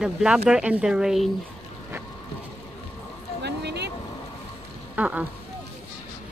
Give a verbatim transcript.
The Vlogger and the Rain. One minute? Uh-uh.